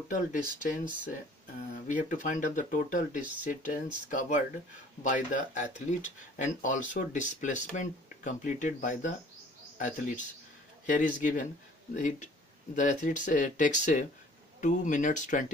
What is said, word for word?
total distance, uh, we have to find out the total distance covered by the athlete and also displacement completed by the athletes. Here is given it, the athletes uh, takes uh, two minutes twenty